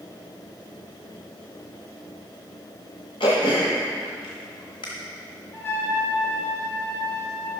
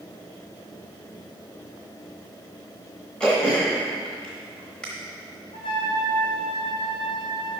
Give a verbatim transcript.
(no speech)